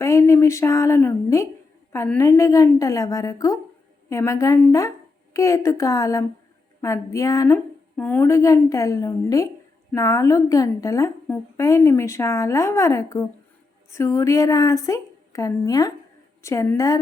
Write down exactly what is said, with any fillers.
ముప్పై నిమిషాల నుండి పన్నెండు గంటల వరకు యమగండ కేతుకాలం. మధ్యాహ్నం మూడు గంటల నుండి నాలుగు గంటల ముప్పై నిమిషాల వరకు. సూర్యరాశి కన్య. చంద్ర